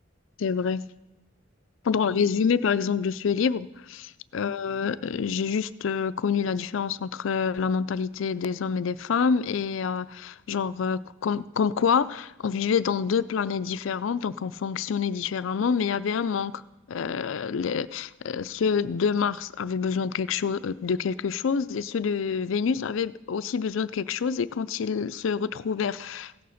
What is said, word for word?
C'est vrai. Pendant le résumé, par exemple, de ce livre, euh, j'ai juste euh, connu la différence entre euh, la mentalité des hommes et des femmes et euh, genre euh, comme, comme quoi on vivait dans deux planètes différentes, donc on fonctionnait différemment, mais il y avait un manque. Euh, les- euh, ceux de Mars avaient besoin de quelque chose, de quelque chose et ceux de Vénus avaient aussi besoin de quelque chose et quand ils se retrouvèrent